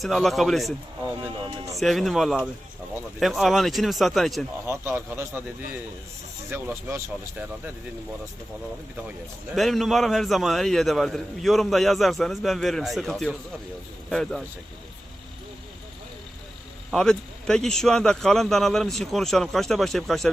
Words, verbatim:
Allah kabul etsin. Amin amin. amin. Sevindim vallahi abi. Hem alan için hem satan için. Hatta arkadaşlar dedi size ulaşmaya çalıştı herhalde. Dedi numarasını falan alın bir daha gelsinler. Benim numaram her zaman her yerde vardır. Evet. Yorumda yazarsanız ben veririm. Yani sıkıntı yok. Abi, evet abi. Abi peki şu anda kalan danalarımız için konuşalım. Kaçta başlayıp kaçta